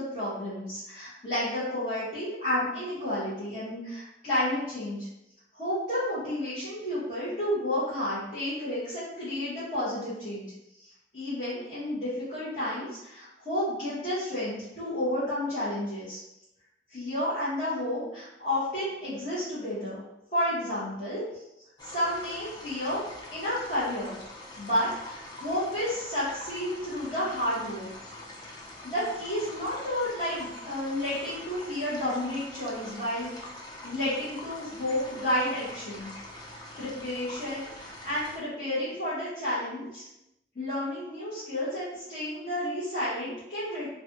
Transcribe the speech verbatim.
the problems like the poverty and inequality and climate change. Hope the motivation people to work hard, take risks, and create the positive change. Even in difficult times, hope gives the strength to overcome challenges. Fear and the hope often exist together. For example, some may fear in a career, but hope is succeed through the hard work. The key is not about like uh, letting to fear dominate choice while letting to hope guide action. Preparation and preparing for the challenge, learning new skills and staying the resilient can